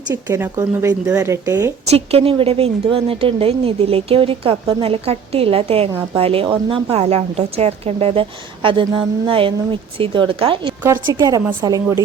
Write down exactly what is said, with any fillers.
ചിക്കനൊക്കെ ഒന്ന് വെന്ത് വരട്ടെ. ചിക്കൻ ഇവിടെ വെന്ത് വന്നിട്ടുണ്ട്. ഇനി ഇതിലേക്ക് ഒരു കപ്പ് നല്ല കട്ടിയുള്ള തേങ്ങാപ്പാൽ, ഒന്നാം പാലാണ് കേട്ടോ ചേർക്കേണ്ടത്. അത് നന്നായി ഒന്ന് മിക്സ് ചെയ്ത് കൊടുക്കുക. കുറച്ച് ഗരം മസാലയും കൂടി